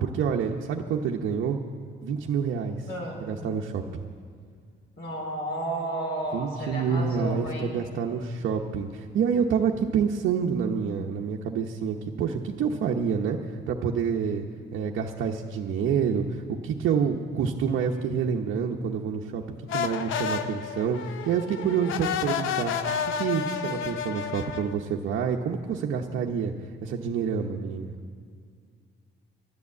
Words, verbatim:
Porque, olha, sabe quanto ele ganhou? Vinte mil reais pra Ah, gastar no shopping. nossa, Vinte ele mil arrasou, reais pra hein? gastar no shopping. E aí eu tava aqui pensando na minha, na minha cabecinha aqui, poxa, o que que eu faria, né? Pra poder eh, gastar esse dinheiro? O que que eu costumo, aí eu fiquei relembrando quando eu vou no shopping, o que que mais me chama a atenção? E aí eu fiquei curioso pra te perguntar, o que que te chama a atenção no shopping quando você vai? Como que você gastaria essa dinheirama, menina?